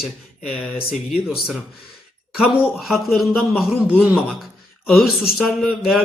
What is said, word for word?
e, sevgili dostlarım. Kamu haklarından mahrum bulunmamak, ağır suçlarla veya